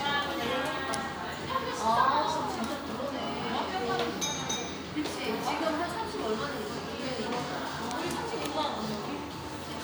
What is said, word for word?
그치. 지금 한 삼십 얼마나 이거? 우리 삼십육만 원.